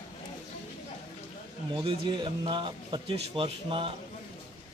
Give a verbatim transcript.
મોદીજીએ એમના પચીસ વર્ષના